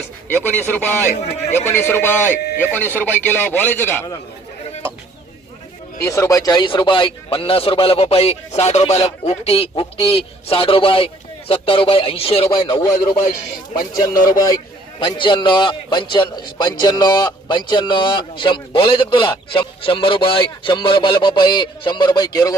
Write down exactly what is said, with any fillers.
एकोणीस रुपये एकोणीस रुपये एकोणीस रुपये किलो बोलायचं का तीस रुपये चाळीस रुपये पन्नास रुपयाला पपई साठ रुपयाला उक्ती उक्ती साठ रुपये सत्तर रुपये ऐंशी रुपये नव्वद रुपये पंच्याण्णव रुपये पंच्याण्णव पंच्याण्णव पंच्याण्णव पंच्याण्णव बोलायचं तुला शंभर रुपये शंभर रुपयाला पपई शंभर रुपये किलो